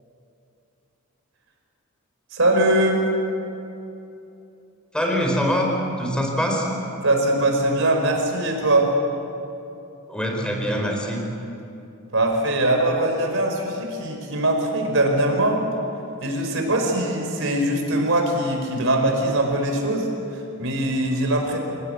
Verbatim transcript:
Salut! Salut, ça va? Tout ça se passe? Ça s'est passé bien, merci et toi? Oui, très bien, merci. Parfait. Alors, il y avait un sujet qui, qui m'intrigue dernièrement, et je sais pas si c'est juste moi qui, qui dramatise un peu les choses, mais j'ai l'impression